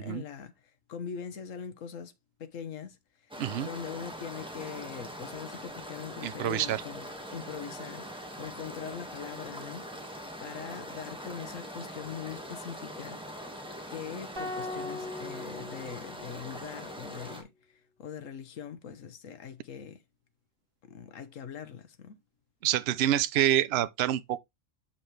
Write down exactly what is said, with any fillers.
en la convivencia salen cosas pequeñas Ujú. donde uno tiene que, pues ahora sí que picar un cuchillo o Improvisar. encon- improvisar o encontrar la palabra, ¿no? Para dar con esa cuestión muy específica que por cuestiones eh, de, de lugar o de, o de religión, pues este, hay que, mm, hay que hablarlas, ¿no? O sea, te tienes que adaptar un poco